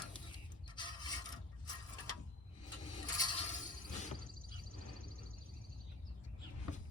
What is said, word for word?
(no speech)